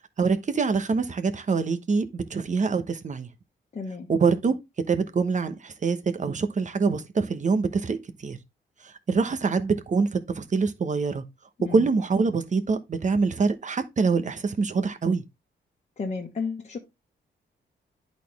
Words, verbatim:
أو ركّزي على خمس حاجات حواليكِ بتشوفيها أو تسمعيها، تمام. وبرضه كتابة جملة عن إحساسِك أو شكر لحاجة بسيطة في اليوم بتفرق كتير. الراحة ساعات بتكون في التفاصيل الصغيرة، إمم. وكل محاولة بسيطة بتعمل فرق حتى لو الإحساس مش واضح أوي. تمام، ألف شكر.